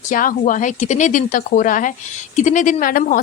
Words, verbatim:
क्या हुआ है, कितने दिन तक हो रहा है, कितने दिन मैडम